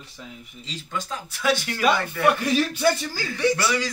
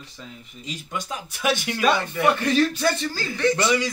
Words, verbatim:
Same shit. Each, but stop touching me stop like that. Stop fucking you touching me, bitch. Bro, let me